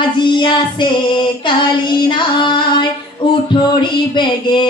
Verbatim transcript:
আজিয়াছে কালি নাই উঠৰি বেগে